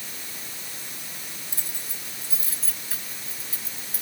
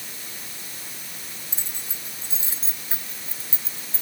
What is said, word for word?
(no speech)